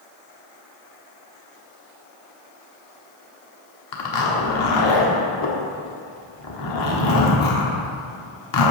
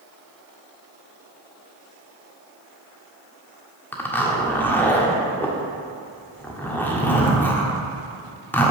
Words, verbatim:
(no speech)